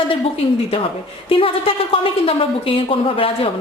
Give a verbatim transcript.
আমাদের বুকিং দিতে হবে। তিন হাজার টাকার কমে কিন্তু আমরা বুকিং এ কোনোভাবে রাজি হব না।